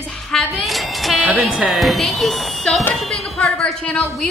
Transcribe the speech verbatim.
Heaven Tay. Heaven Tay. Thank you so much for being a part of our channel. We